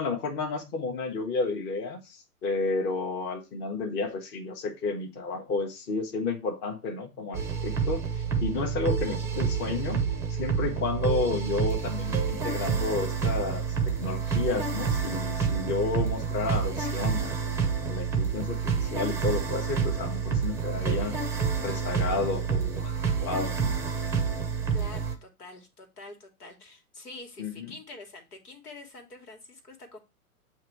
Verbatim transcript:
A lo mejor nada más como una lluvia de ideas, pero al final del día, pues sí, yo sé que mi trabajo es, sigue siendo importante, ¿no? Como arquitecto, y no es algo que me quite el sueño, siempre y cuando yo también esté integrando estas tecnologías, ¿no? Si, si yo mostrara adopción a la inteligencia artificial y todo lo que hace, pues a lo mejor sí me quedaría rezagado o wow. Claro, total, total, total. Sí, sí, sí, qué interesante, qué interesante, Francisco, esta